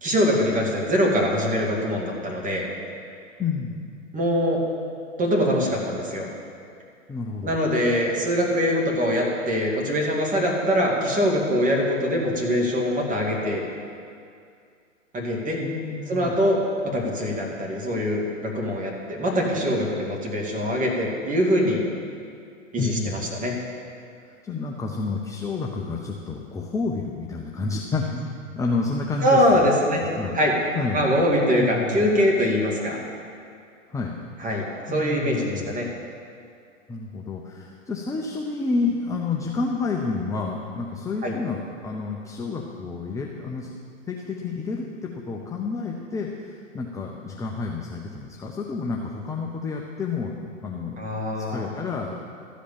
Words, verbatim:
気象学に関してはゼロから始める学問だったので、うん。もう、とても楽しかったんですよ。ななるほど。ので、数学、英語とかをやって、モチベーションが下がったら、気象学をやることでモチベーションをまた上げて上げて、うーそのん。後、また物理だったり、そういう学問をやって、また気象学でモチベーションを上げてっていう風に維持してうんうん。ましたね。じゃ、なんかその気象学がちょっとご褒美みたいな感じなあの、そんな感じですそうですね。ですか？はい。まあ、はい。ご褒美というか、休憩と言いますか。はい。うはい、ーそういうイメージでしたね。ん。なるほど。じゃ、最初にあの、時間配分は、なんかそういうはい。風なあの、気象学を入れあの、定期的に入れるってことを考えて、なんか時間配分されてたんですか？それともなんか他のことやっても、あの、疲れああ。たら